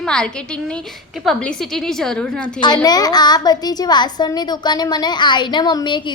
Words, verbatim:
માર્કેટિંગની કે પબ્લિસિટીની જરૂર નથી. અને આ બધી જે વાસણની દુકાને મને આઈને મમ્મીએ